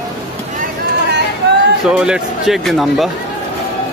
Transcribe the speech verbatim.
So let's check the number.